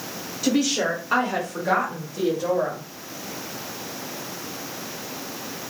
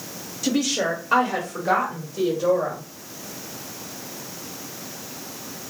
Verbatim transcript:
To be sure, I had forgotten Theodora.